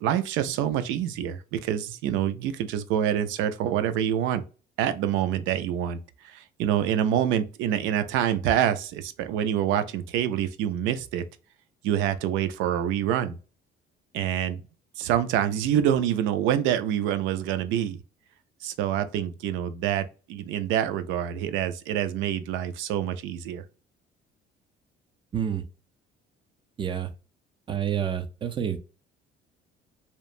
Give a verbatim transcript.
life's just so much easier because, you know, you could just go ahead and search for whatever you want at the moment that you want. You know, in a moment, in a, in a time past, espe- when you were watching cable, if you missed it, you had to wait for a rerun. And sometimes you don't even know when that rerun was going to be. So I think, you know, that in that regard, it has it has made life so much easier. Hmm. Yeah. I uh definitely